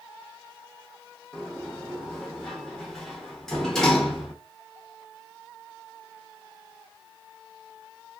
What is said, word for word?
(no speech)